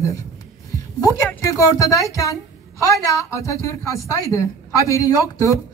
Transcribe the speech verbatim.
Bu gerçek ortadayken hala Atatürk hastaydı. Haberi yoktu.